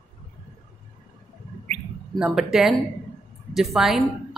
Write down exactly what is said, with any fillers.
Number ten, define